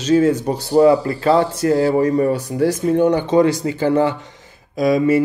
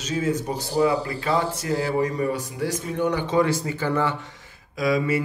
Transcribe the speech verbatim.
živjeti zbog svoje aplikacije. Evo, imaju osamdeset milijuna korisnika na menu.